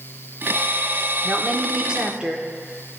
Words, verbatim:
Not many weeks after,